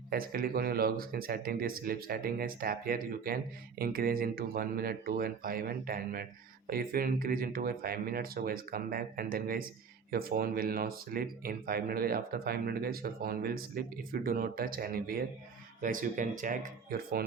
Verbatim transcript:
Let's click on your lock screen setting. This sleep setting is tap here. You can increase into one minute, two and five and ten minutes. So if you increase into a five minutes, so guys come back, and then guys your phone will not sleep in five minutes. After five minutes guys your phone will sleep. If you do not touch anywhere guys, you can check your phone